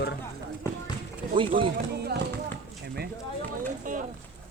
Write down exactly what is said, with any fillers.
Uy, uy. Eme?